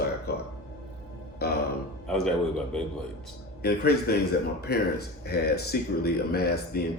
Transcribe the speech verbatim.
five car. Um, I was that way about Beyblades. And the crazy thing is that my parents had secretly amassed the